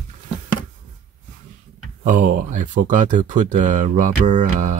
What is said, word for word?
Oh, I forgot to put the rubber uh,